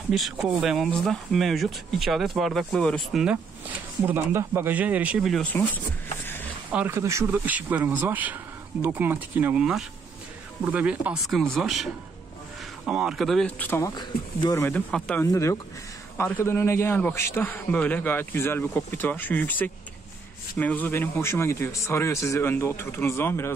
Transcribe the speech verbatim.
bir kol dayamamız da mevcut. iki adet bardaklığı var üstünde. Buradan da bagaja erişebiliyorsunuz. Arkada şurada ışıklarımız var. Dokunmatik yine bunlar. Burada bir askımız var. Ama arkada bir tutamak görmedim. Hatta önde de yok. Arkadan öne genel bakışta böyle gayet güzel bir kokpiti var. Şu yüksek mevzu benim hoşuma gidiyor. Sarıyor sizi önde oturduğunuz zaman biraz.